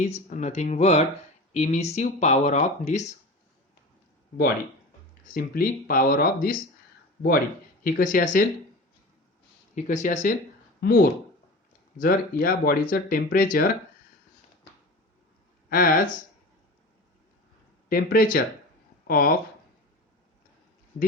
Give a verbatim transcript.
is nothing but emissive power of this body. Simply power of this body. ही कशी असेल? ही कशी असेल? मोर. जर या बॉडीचं टेम्परेचर as temperature of